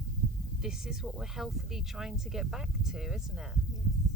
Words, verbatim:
this is what we're healthily trying to get back to, isn't it? Yes.